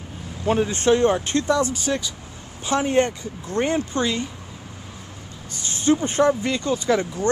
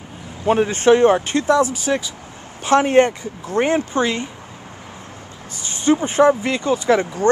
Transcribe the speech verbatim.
Wanted to show you our two thousand six Pontiac Grand Prix. Super sharp vehicle. It's got a great